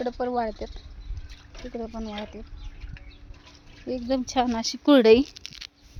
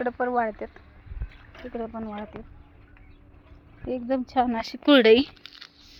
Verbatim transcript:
इकडं पण वाळतात, तिकडं पण वाळतात. एकदम छान अशी कुरडई